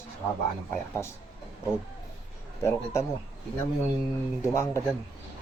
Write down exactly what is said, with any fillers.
Haba ng Payatas Road. Pero kita mo, tingnan mo yung dumaan ka dyan.